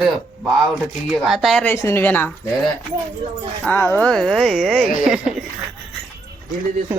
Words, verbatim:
బాగుంటుంది తీయగా తయారు చేసింది నువ్వేనా?